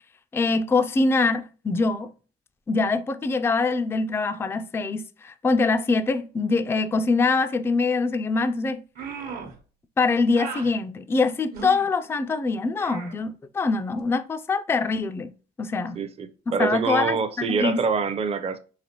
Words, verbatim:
eh, cocinar yo. Ya después que llegaba del, del trabajo a las seis, ponte a las siete, lle- eh, cocinaba, siete y media, no sé qué más, entonces para el día siguiente. Y así todos los santos días. No, yo, no, no, no, una cosa terrible. O sea, Sí, sí. Para que pasaba todas las no siguiera tardes. trabajando en la casa.